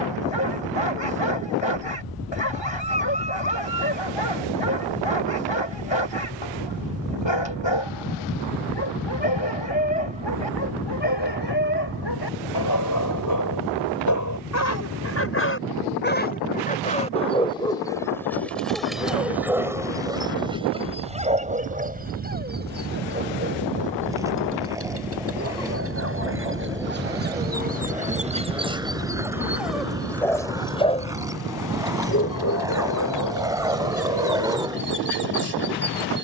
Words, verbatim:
(no speech)